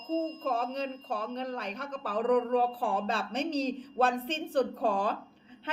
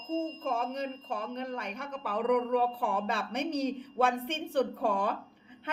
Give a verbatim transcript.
คู่ขอเงินขอเงินไหลเข้ากระเป๋ารัวๆขอแบบไม่มีวันสิ้นสุดขอ